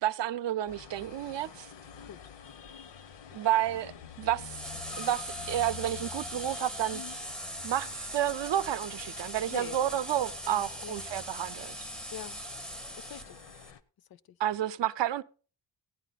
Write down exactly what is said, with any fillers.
was andere über mich denken jetzt. Gut. Weil was, was, also wenn ich einen guten Beruf habe, dann macht es sowieso keinen Unterschied. Dann werde ich ja so oder so auch unfair behandelt. Ja, ist richtig. Ist richtig. Also es macht keinen Unterschied.